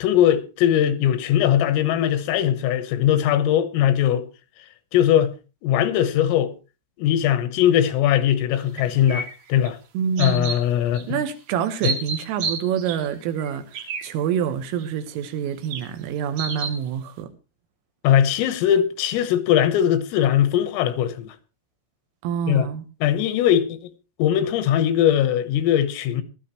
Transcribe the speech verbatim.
通过这个有群的话，大家慢慢就筛选出来，水平都差不多，那就就说玩的时候，你想进一个球啊，你也觉得很开心的，对吧？嗯、呃，那找水平差不多的这个球友，是不是其实也挺难的，要慢慢磨合？啊、呃，其实其实不然，这是个自然分化的过程吧，对吧？哦，呃，因因为我们通常一个一个群。